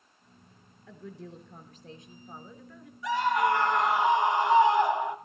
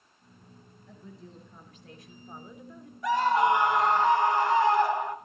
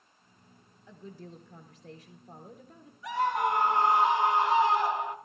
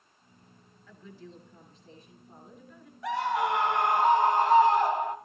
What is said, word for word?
A good deal of conversation followed about it.